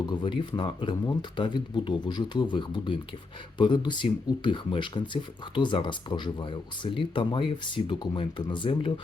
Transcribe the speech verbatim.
договорів на ремонт та відбудову житлових будинків, передусім у тих мешканців, хто зараз проживає у селі та має всі документи на землю